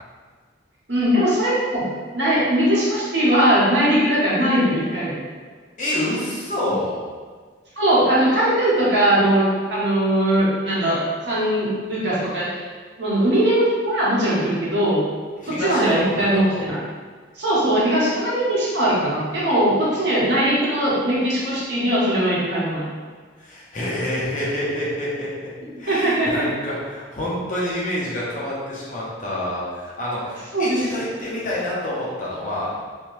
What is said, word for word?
うん、でもそれも、ない水島シティは内陸だからないの、いっかいも。え、嘘。そう、あの、カンクンとか、あの、あの、なんだ、サンルーカスとか、あの、海辺の方はもちろん来るけど、そっちまでは一回東の方ね。も来てない。そうそう、東、たまに西もあるかな。でも、こっちに内陸のメキシコシティにはそれは一回もない。へえ。なんか、本当にイメージが変わってしまった。あの、そうです。一度行ってみたいなと思ったのは、